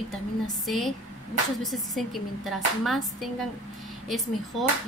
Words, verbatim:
Vitamina C. Muchas veces dicen que mientras más tengan es mejor.